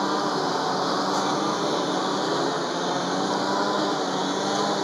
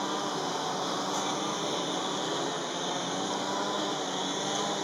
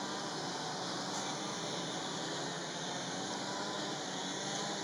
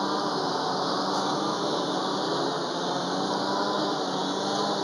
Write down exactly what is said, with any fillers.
(no speech)